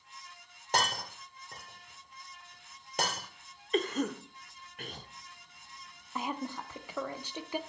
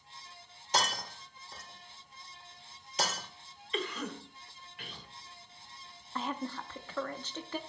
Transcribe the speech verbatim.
I have not the courage to go.